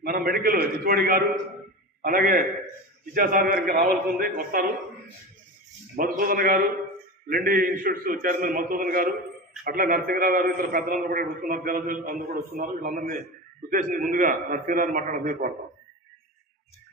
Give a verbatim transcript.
మన medical HOD గారు అలాగే విద్యాసాగర్ గారికి రావాల్సి ఉంది, వస్తారు. మధుసూదన్ గారు, లెండి ఇన్స్టిట్యూట్స్ చైర్మన్ మధుసూదన్ గారు, అట్లా నరసింహరావు గారు, ఇతర పెద్దలందరూ కూడా వస్తున్నారు, జలజలు అందరూ కూడా వస్తున్నారు. వీళ్ళందరినీ ఉద్దేశించి ముందుగా నరసింహరావు మాట్లాడడం కోరుతాం.